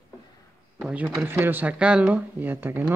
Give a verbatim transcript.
Pues yo prefiero sacarlo y hasta que no